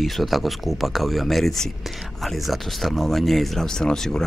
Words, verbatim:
isto tako skupa kao i u Americi, ali zato stanovanje i zdravstveno osiguranje